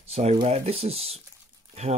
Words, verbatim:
So uh, this is how